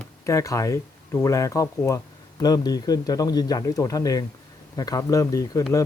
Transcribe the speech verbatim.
แก้ไขดูแลครอบครัวเริ่มดีขึ้นจะต้องยืนหยัดด้วยตัวท่านเองนะครับเริ่มดีขึ้นเริ่ม